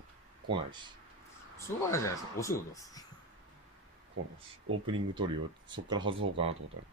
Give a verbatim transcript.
来ないし。しょうがないじゃないですか。お仕事です。来ないし。オープニングトリをそっから外そうかなと思ったら。